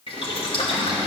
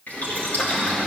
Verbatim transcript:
(no speech)